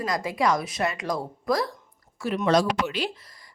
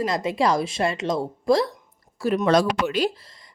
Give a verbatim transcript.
ഇതിനകത്തേക്ക് ആവശ്യമായിട്ടുള്ള ഉപ്പ്, കുരുമുളക് പൊടി,